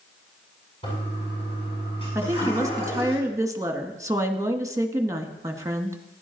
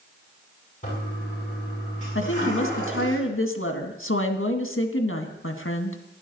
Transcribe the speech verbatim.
I think you must be tired of this letter, so I am going to say good night, my friend.